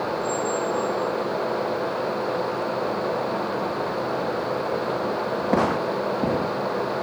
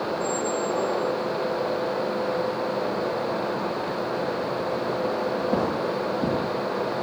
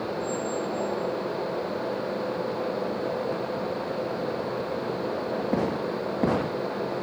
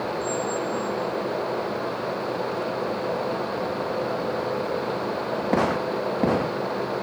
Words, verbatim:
(no speech)